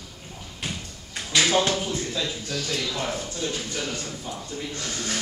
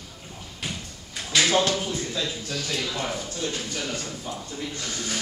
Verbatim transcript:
因为高中数学在矩阵这一块哦，这个矩阵的乘法这边其实没有。